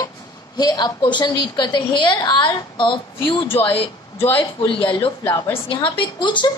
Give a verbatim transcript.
हे अब question read करते हैं। Hair are a few Joy joyful yellow flowers. यहाँ पे कुछ